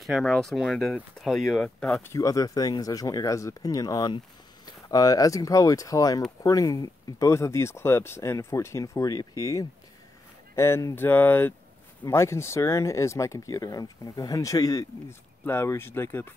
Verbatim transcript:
camera, I also wanted to tell you about a few other things I just want your guys' opinion on. Uh, as you can probably tell, I'm recording both of these clips in fourteen forty p, and uh, my concern is my computer. I'm just going to go ahead and show you these flowers like up